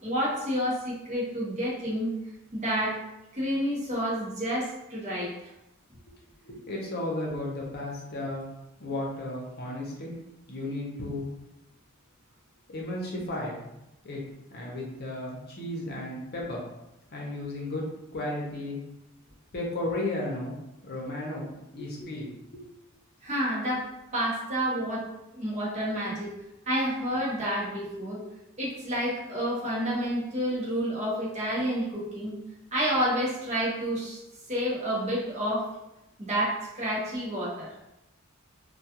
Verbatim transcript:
What's your secret to getting that creamy sauce just right? It's all about the pasta water, honestly. You need to emulsify it uh, with the cheese and pepper. I'm using good quality Pecorino Romano E S P. Huh, the pasta wat- water magic. I heard that before. It's like a fundamental rule of Italian cooking. I always try to sh- save a bit of that scratchy water.